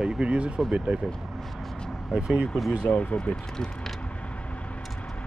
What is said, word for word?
You could use it for bait, I think. I think you could use that one for bait.